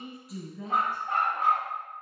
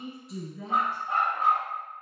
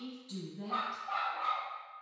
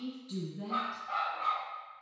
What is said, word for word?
Do that.